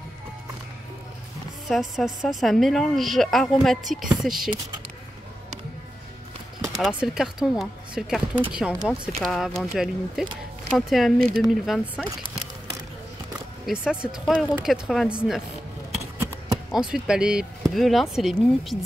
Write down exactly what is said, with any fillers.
Ça, ça, ça, c'est un mélange aromatique séché. Alors c'est le carton, hein. C'est le carton qui est en vente, c'est pas vendu à l'unité. trente et un mai deux mille vingt-cinq. Et ça c'est trois euros quatre-vingt-dix-neuf. Ensuite bah, les Belin, c'est les mini pizzas.